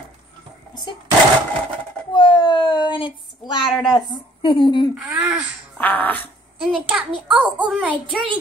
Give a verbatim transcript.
See? Whoa, and it splattered us. ah. ah. And it got me all over my dirty